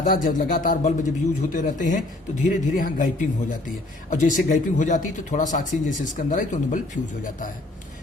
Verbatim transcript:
जब लगातार बल्ब जब यूज होते रहते हैं तो धीरे धीरे यहाँ गैपिंग हो जाती है, और जैसे गैपिंग हो जाती है तो थोड़ा सा ऑक्सीजन जैसे इसके अंदर है तो बल्ब फ्यूज हो जाता है।